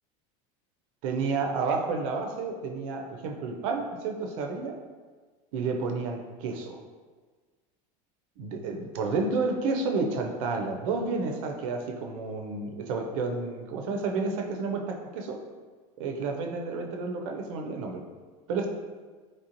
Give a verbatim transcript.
Tenía abajo en la base, tenía, por ejemplo, el pan, ¿no es cierto? Se abría y le ponían queso. De, por dentro del queso le chantaban las dos vienesas, que era así como un, esa cuestión, ¿cómo se llaman esas vienesas que son envueltas con queso? Eh, que las venden de repente en los locales, se me olvida el nombre. Pero es,